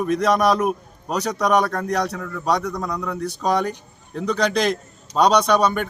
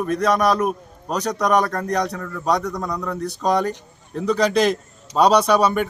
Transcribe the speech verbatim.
విధానాలు భవిష్యత్ తరాలకు అందించాల్సినటువంటి బాధ్యత మనం అందరం తీసుకోవాలి. ఎందుకంటే బాబాసాహెబ్ అంబేద్కర్